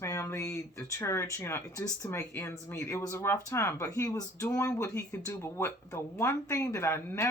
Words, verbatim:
family, the church, you know, just to make ends meet. It was a rough time, but he was doing what he could do. But what the one thing that I never